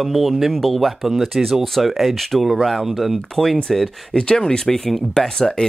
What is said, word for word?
a more nimble weapon that is also edged all around and pointed is, generally speaking, better in